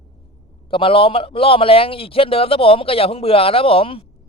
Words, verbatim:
ก็มาล้อล่อแมลงอีกเช่นเดิมครับผมก็อย่าเพิ่งเบื่อนะผม